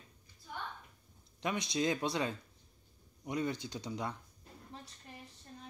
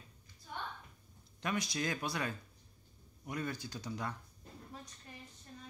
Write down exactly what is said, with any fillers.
Co? Tam ešte je, pozeraj. Oliver ti to tam dá. Počkaj, ešte na